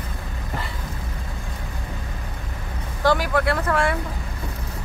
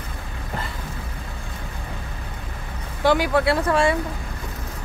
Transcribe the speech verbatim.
Tommy, ¿por qué no se va adentro?